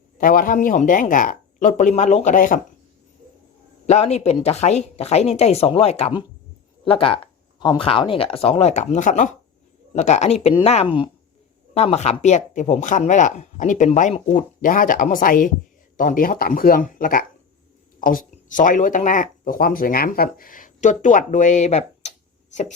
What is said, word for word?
แต่ว่าถ้ามีหอมแดงก็ลดปริมาณลงก็ได้ครับแล้วอันนี้เป็นตะไคร้ตะไคร้นี่ใจสองร้อยกรัมแล้วก็หอมขาวนี่ก็สองร้อยกรัมนะครับเนาะแล้วก็อันนี้เป็นน้ำน้ำมะขามเปียกที่ผมคั่นไว้ละอันนี้เป็นใบมะกรูดเดี๋ยวจะเอามาใส่ตอนที่เขาตำเครื่องแล้วก็เอาซอยโรยตั้งหน้าเพื่อความสวยงามครับจวดๆโดยแบบ